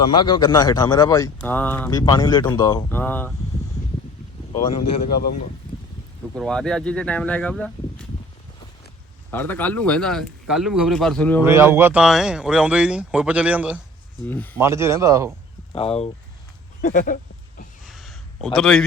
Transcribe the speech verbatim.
ਮੈਂ ਕਿਹਾ ਗੰਨਾ ਹੇਠਾਂ ਮੇਰਾ ਭਾਈ ਹਾਂ ਵੀ ਪਾਣੀ ਲੇਟ ਹੁੰਦਾ ਉਹ ਹਾਂ ਪਤਾ ਨਹੀਂ ਹੁੰਦੇ ਕਰਦਾ ਹੁੰਦਾ ਤੂੰ ਕਰਵਾ ਦੇ ਅੱਜ ਜੇ ਟਾਈਮ ਲੱਗੇਗਾ ਉਹਦਾ ਹਰ ਤਾਂ ਕੱਲ ਨੂੰ ਕਹਿੰਦਾ ਕੱਲ ਨੂੰ ਖਬਰੇ ਪਰਸੋਂ ਨੂੰ ਉਰੇ ਆਊਗਾ ਤਾਂ ਐ ਉਰੇ ਆਉਂਦਾ ਹੀ ਨਹੀਂ ਹੋਈ ਪਾ ਚਲੇ ਜਾਂਦਾ ਮੰਡ 'ਚ ਰਹਿੰਦਾ ਉਹ ਆਹੋ ਉੱਧਰ